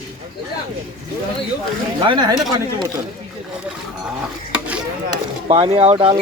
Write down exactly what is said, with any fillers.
नाही नाही, आहे ना पाण्याची बॉटल. पाणी आव डाल